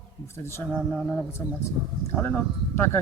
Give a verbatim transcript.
Wtedy trzeba na, na, na nowo co mocno. Ale no taka